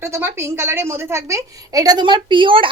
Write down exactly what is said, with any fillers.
তোমার পিঙ্ক কালারের মধ্যে থাকবে। এটা তোমার পিওর